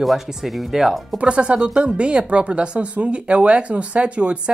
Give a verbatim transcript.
eu acho que seria o ideal. O processador também é próprio da Samsung, é o Exynos sete oito sete